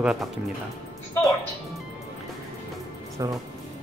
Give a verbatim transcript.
가 바뀝니다. 그래서